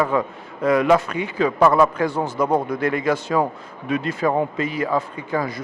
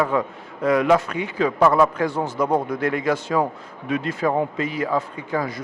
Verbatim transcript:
l'Afrique par la présence d'abord de délégations de différents pays africains